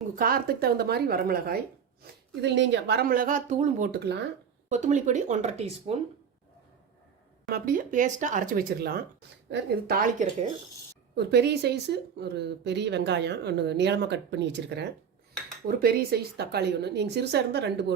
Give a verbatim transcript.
உங்கள் காரத்துக்கு தகுந்த மாதிரி வரமிளகாய். இதில் நீங்கள் வரமிளகாய் தூளும் போட்டுக்கலாம். கொத்தமல்லி பொடி ஒன்றரை டீஸ்பூன். நம்ம அப்படியே பேஸ்ட்டாக அரைச்சி வச்சிடலாம். இது தாளிக்கிறதுக்கு ஒரு பெரிய சைஸு ஒரு பெரிய வெங்காயம் ஒன்று நீளமாக கட் பண்ணி வச்சுருக்கிறேன். ஒரு பெரிய சைஸ் தக்காளி ஒன்று, நீங்கள் சிறுசாக இருந்தால் ரெண்டு போட்டு